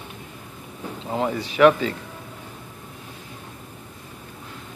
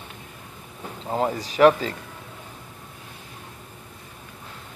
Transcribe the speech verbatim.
Mama is shopping.